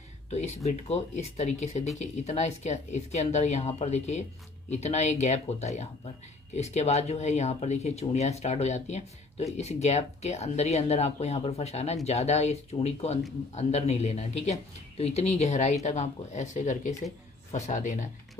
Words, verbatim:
तो इस बिट को इस तरीके से देखिए, इतना इसके इसके अंदर यहाँ पर देखिए इतना ये गैप होता है यहाँ पर, कि इसके बाद जो है यहाँ पर देखिए चूड़ियाँ स्टार्ट हो जाती हैं। तो इस गैप के अंदर ही अंदर आपको यहाँ पर फंसाना, ज़्यादा इस चूड़ी को अंदर नहीं लेना है, ठीक है। तो इतनी गहराई तक आपको ऐसे करके से फंसा देना है।